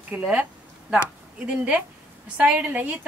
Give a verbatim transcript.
ഇതാ ഇതിന്റെ സൈഡിലെ ഈ